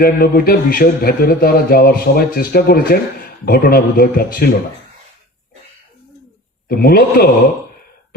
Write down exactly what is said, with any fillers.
নিরানব্বইটা বিষয়ের ভেতরে তারা যাওয়ার সবাই চেষ্টা করেছেন, ঘটনা বোধহয় তার ছিল না। তো মূলত